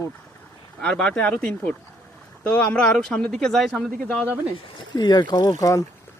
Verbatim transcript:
আর বাটে আরো তিন ফুট। তো আমরা আরো সামনের দিকে যাই, সামনের দিকে যাওয়া যাবে না?